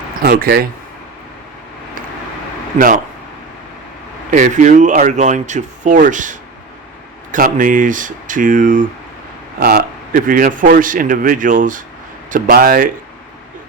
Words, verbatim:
Okay? Now, if you are going to force companies to, uh, if you're going to force individuals to buy